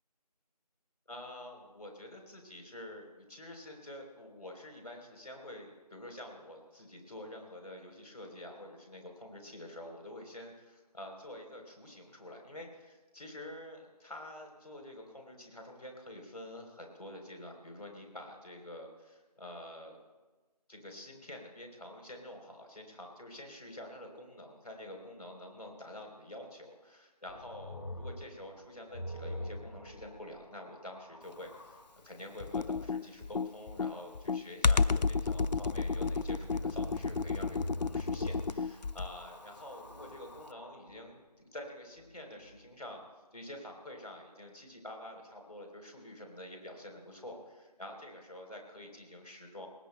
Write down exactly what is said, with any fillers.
呃，我觉得自己是其实是这我是一般是先会比如说像我自己做任何的游戏设计啊，或者是那个控制器的时候，我都会先，呃，做一个雏形出来。因为其实它做这个控制器，它中间可以分很多的阶段，比如说你把这个，呃，这个芯片的编程先弄好，先尝就是先试一下它的功能，看这个功能能不能达到你的要求。然后如果这时候出现问题了，有一些功能实现不了，那我当时就会肯定会和导师及时沟通，然后就学一下这个编程方面有哪些处理的方式可以让这个功能实现。啊，然后如果这个功能已经在这个芯片的实行上，就一些反馈上已经七七八八的差不多了，就是数据什么的也表现得不错，然后这个时候再可以进行实装。